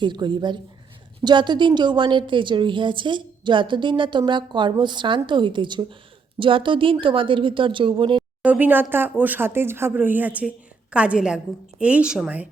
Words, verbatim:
স্থির করিবার। যতদিন যৌবনের তেজ রহিয়াছে, যতদিন না তোমরা কর্মশ্রান্ত হইতেছ, যতদিন তোমাদের ভিতর যৌবনের নবীনতা ও সতেজ ভাব রহিয়াছে, কাজে লাগু। এই সময়